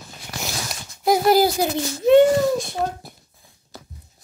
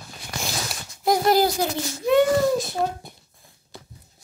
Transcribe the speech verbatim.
This video is going to be really short.